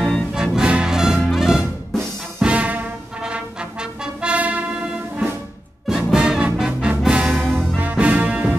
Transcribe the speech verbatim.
(no speech)